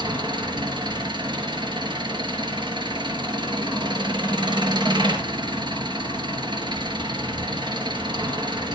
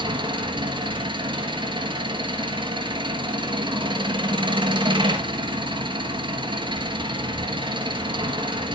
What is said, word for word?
(no speech)